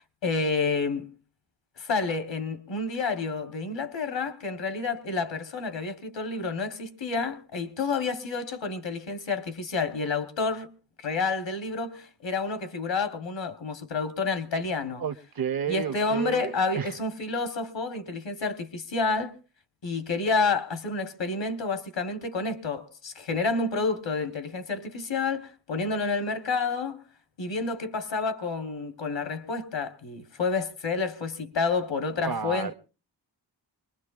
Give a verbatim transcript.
Eh, sale en un diario de Inglaterra que en realidad la persona que había escrito el libro no existía y todo había sido hecho con inteligencia artificial y el autor real del libro era uno que figuraba como, uno, como su traductor al italiano. Ok, Y este ok. hombre hab- es un filósofo de inteligencia artificial y quería hacer un experimento básicamente con esto, generando un producto de inteligencia artificial, poniéndolo en el mercado y viendo qué pasaba con, con la respuesta. Y fue bestseller, fue citado por otras Ah, fuentes.